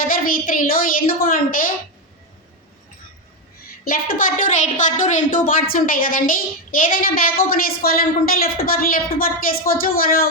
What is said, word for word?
Other we త్రీలో. ఎందుకు అంటే లెఫ్ట్ పార్ట్ రైట్ పార్ట్ రెండు టూ పార్ట్స్ ఉంటాయి కదండి. ఏదైనా back open వేసుకోవాలనుకుంటే left part left part వేసుకోవచ్చు,